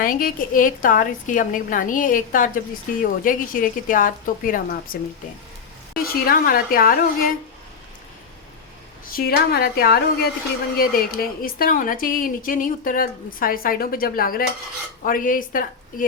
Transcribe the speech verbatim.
आएंगे कि एक तार इसकी हमने बनानी है। एक तार जब इसकी हो जाएगी शीरे की तैयार तो फिर हम आपसे मिलते हैं। शीरा हमारा तैयार हो गया, शीरा हमारा तैयार हो गया तकरीबन। ये देख लें, इस तरह होना चाहिए, ये नीचे नहीं उतर रहा, साइड साइडों पे जब लग रहा है और ये इस तरह ये